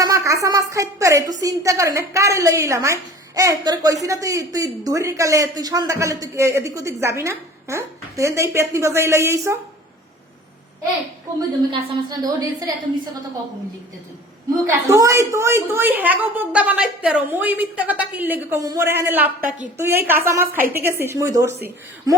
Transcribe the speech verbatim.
আমার কাঁচা মাছ খাইতে পারে তুই চিন্তা করে না কারে লই এলাম আয় এ তোর কইছি না তুই তুই ধরির কালে তুই সন্ধ্যাকালে তুই এদিক ওদিক যাবি না হ্যাঁ তুই এই পেতনি বাজাই লই আইছো এ কমে তুমি কাঁচা মাছ না ও ডেলসের এত মিছে কথা কখন লিখতে তুই তুই তুই তুই হ্যাগো বগদা বানাইতে রো মুই মিথ্যা কথা কি লেগে কম মোর এখানে লাভটা কি তুই এই কাঁচা মাছ খাইতে গেছিস মুই ধরছি।